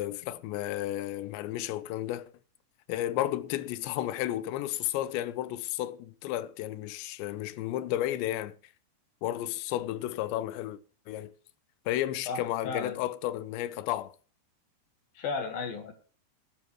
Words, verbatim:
فراخ م- مقرمشة والكلام ده. آه، برضو بتدي طعم حلو، وكمان الصوصات يعني برضو الصوصات طلعت يعني مش مش من مدة بعيدة يعني. برضو الصوصات بتضيف لها طعم حلو يعني. فهي مش صح كمعجنات فعلا. أكتر إن هي كطعم. فعلا ايوه.